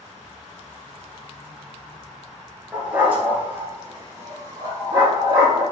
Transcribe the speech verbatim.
(no speech)